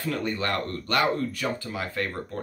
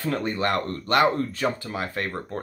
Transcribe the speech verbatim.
Definitely Lao Oud. Lao Oud jumped to my favorite board.